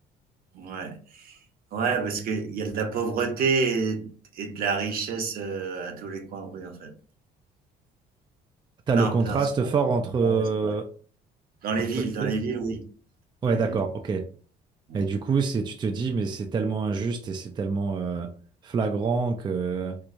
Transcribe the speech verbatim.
Ouais. Ouais, parce qu'il y a de la pauvreté et, et de la richesse euh, à tous les coins de rue, en fait. Tu as le Non, dans, contraste fort entre, dans, ouais. euh, Dans les entre villes, dans les villes, oui. Ouais, d'accord, ok. Et du coup, c'est, tu te dis, mais c'est tellement injuste et c'est tellement euh, flagrant que.